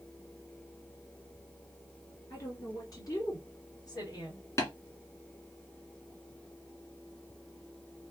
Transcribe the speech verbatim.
I don't know what to do, said Anne.